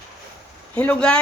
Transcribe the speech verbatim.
Hello guys!